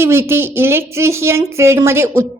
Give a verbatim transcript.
VT electrician ट्रेडमध्ये